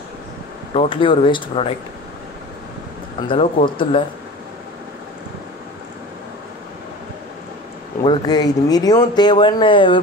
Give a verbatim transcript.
Totally ஒரு waste product. அந்தளவுக்கு worth இல்லை. உங்களுக்கு இது மீறியும் தேவைன்னு